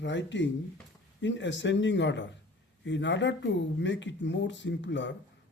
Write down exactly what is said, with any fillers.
writing in ascending order. In order to make it more simpler,